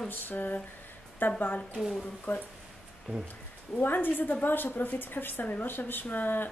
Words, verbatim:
مش تبع الكور والكل. وعندي زاد برشا بروفيت كيفاش نسمي برشا باش ما